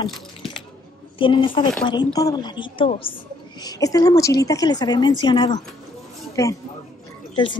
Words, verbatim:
Tienen esta de cuarenta dolaritos. Esta es la mochilita que les había mencionado. Vean. Del